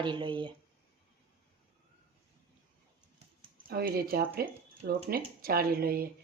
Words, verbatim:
લઈએ. આવી રીતે આપણે લોટને ચાળી લઈએ.